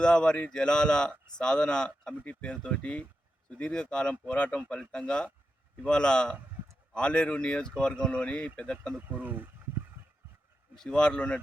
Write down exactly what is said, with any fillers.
గోదావరి జలాల సాధన కమిటీ పేరుతోటి సుదీర్ఘకాలం పోరాటం ఫలితంగా ఇవాళ ఆలేరు నియోజకవర్గంలోని పెద్దకందుకూరు శివారులో ఉన్న